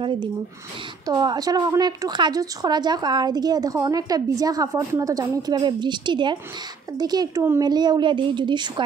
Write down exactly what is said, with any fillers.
দিমু। তো চলো ওখানে একটু কাজুজ করা যাক। আর এদিকে দেখো অনেকটা ভিজা কাপড়, তোমরা তো জানো কীভাবে বৃষ্টি দেয়, দেখি একটু মেলিয়ে উলিয়ে দিই যদি শুকায়।